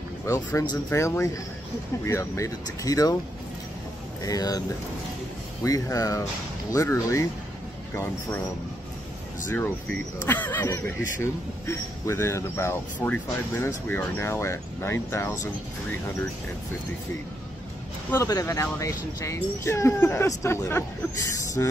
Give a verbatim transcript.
Well, friends and family, we have made it to Quito, and we have literally gone from zero feet of elevation within about forty-five minutes. We are now at nine thousand three hundred fifty feet. A little bit of an elevation change. Just a little.